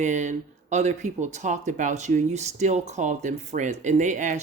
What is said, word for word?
when other people talked about you and you still called them friends and they asked